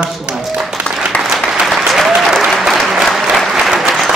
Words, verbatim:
Hartelijk.